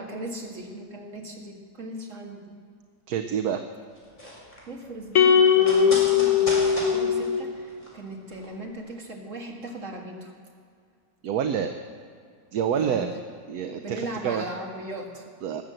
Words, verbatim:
ما كانتش دي ما كانتش دي ما كانتش عندي. كانت ايه بقى؟ نيد فور سبيد كانت لما انت تكسب واحد تاخد عربيته. يا ولا يا ولا يا بنلعب على العربيات.